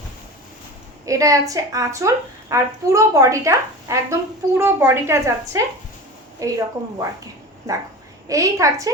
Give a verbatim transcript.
এটা যাচ্ছে আঁচল, আর পুরো বডিটা একদম পুরো বডিটা যাচ্ছে এই রকম ওয়ার্কে। দেখো এই থাকছে